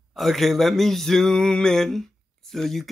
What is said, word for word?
Okay, let me zoom in so you can